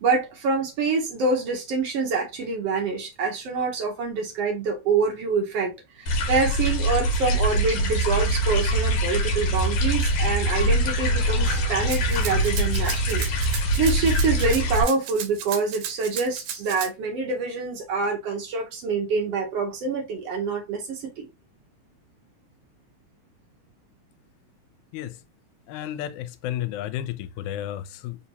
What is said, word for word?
But from space, those distinctions actually vanish. Astronauts often describe the overview effect, where seeing Earth from orbit dissolves personal and political boundaries, and identity becomes planetary rather than national. This shift is very powerful because it suggests that many divisions are constructs maintained by proximity and not necessity. Yes, and that expanded identity could uh, s-